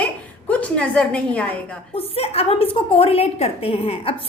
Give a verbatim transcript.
कुछ नजर नहीं आएगा। उससे अब हम इसको कोरिलेट करते हैं। अब